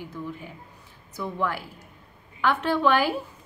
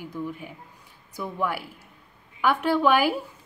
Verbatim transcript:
दूर है. So y. After y